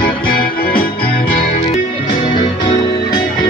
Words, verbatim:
(no speech)